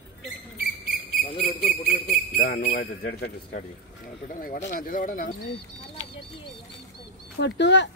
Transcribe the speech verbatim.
जड़ तक स्टार्ट